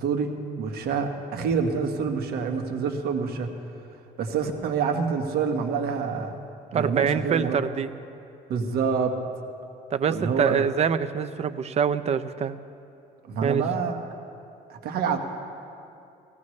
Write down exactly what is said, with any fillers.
ستوري بوشها اخيرا بتنزل ستوري بوشها، ما بتنزلش ستوري بوشها. بس مثلا هي عارف انت الصوره اللي معمول عليها أربعين فلتر دي بالظبط. طب بس انت ازاي ما كانش نازل صوره بوشها وانت شفتها؟ يعني في حاجه